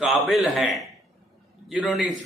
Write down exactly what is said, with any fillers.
काबिल हैं जिन्होंने इस